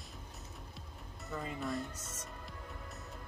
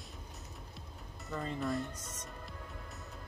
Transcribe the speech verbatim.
Very nice.